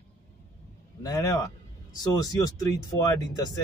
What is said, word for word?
Unaelewa? So sio straightforward intersection.